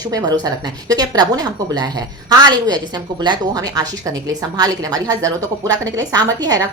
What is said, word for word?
पे भरोसा रखना है, क्योंकि प्रभु ने हमको बुलाया है। हालेलुया, जिसने हमको बुलाया तो वो हमें आशीष करने के लिए, संभालने के लिए, हमारी हर जरूरतों को पूरा करने के लिए सामर्थ्य है।